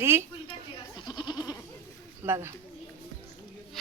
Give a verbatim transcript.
बघा